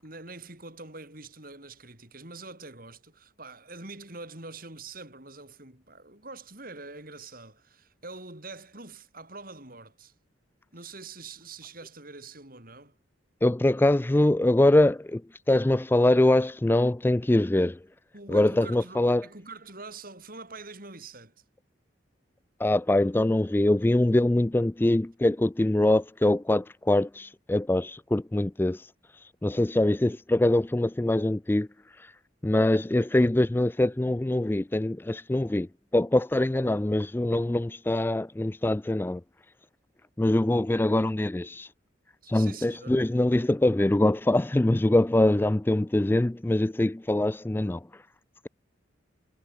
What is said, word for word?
nem ficou tão bem revisto na- nas críticas, mas eu até gosto. Pá, admito que não é dos melhores filmes de sempre, mas é um filme que pá, eu gosto de ver, é, engraçado. É o Death Proof, à prova de morte. Não sei se, se chegaste a ver esse filme ou não. Eu por acaso, agora que estás-me a falar, eu acho que não, tenho que ir ver. O- É Agora com o estás-me a Kurt, Ru- falar. é com o Kurt Russell, o filme é para aí dois mil e sete. Ah, pá, então não vi. Eu vi um dele muito antigo, que é com o Tim Roth, que é o quatro quartos. É pá, curto muito desse. Não sei se já viste, esse por acaso é um filme assim mais antigo, mas esse aí de dois mil e sete não, não vi. Tenho- acho que não vi. Po- Posso estar enganado, mas o nome não me está, não me está a dizer nada. Mas eu vou ver agora um dia destes. Já me Sim, meteste senhor. dois na lista para ver, o Godfather, mas o Godfather já meteu muita gente, mas esse aí que falaste ainda não.